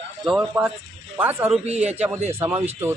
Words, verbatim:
जवळपास पाच आरोपी याच्यामध्ये समाविष्ट होते.